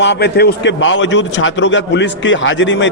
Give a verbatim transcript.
वहाँ पे थे, उसके बावजूद छात्रों के पुलिस की हाजिरी में